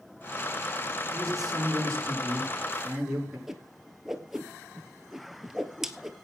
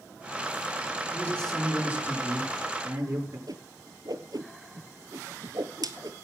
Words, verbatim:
This is some to do.